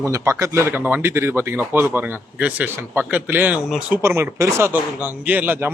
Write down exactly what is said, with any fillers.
கொஞ்சம் பக்கத்துல இருக்க அந்த வண்டி தெரியுது பாத்தீங்களா, போது பாருங்க கேஸ் ஸ்டேஷன் பக்கத்துலேயே இன்னொரு சூப்பர் மார்க்கெட் பெருசா திறந்துருக்காங்க. இங்கே எல்லாம்